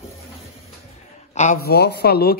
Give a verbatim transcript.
A avó falou